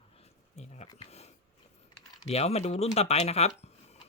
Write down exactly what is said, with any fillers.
นี่นะครับเดี๋ยวมาดูรุ่นต่อไปนะครับ